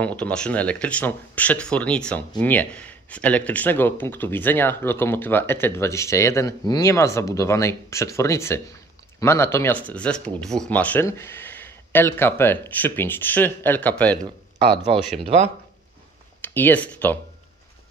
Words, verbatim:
oto maszynę elektryczną przetwornicą. Nie. Z elektrycznego punktu widzenia lokomotywa E T dwadzieścia jeden nie ma zabudowanej przetwornicy. Ma natomiast zespół dwóch maszyn L K P trzysta pięćdziesiąt trzy, L K P A dwieście osiemdziesiąt dwa i jest to